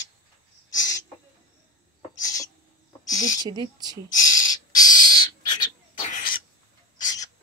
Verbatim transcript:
দিচ্ছি দিচ্ছি